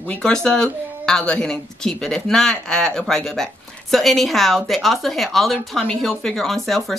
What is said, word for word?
week or so, I'll go ahead and keep it. If not, uh, it'll probably go back. So anyhow, they also had all their Tommy Hilfiger on sale for